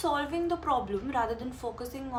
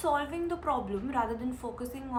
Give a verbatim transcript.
solving the problem rather than focusing